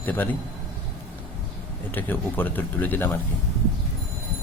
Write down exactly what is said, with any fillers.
দেখতে পারি, এটাকে উপরে তুলে দিলাম আর কি।